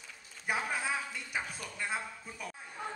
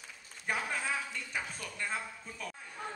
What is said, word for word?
ย้ำนะฮะนี่จับสดนะครับคุณหมอ